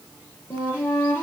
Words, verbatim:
(no speech)